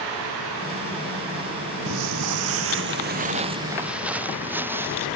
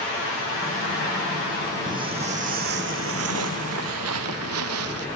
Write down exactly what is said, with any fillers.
(no speech)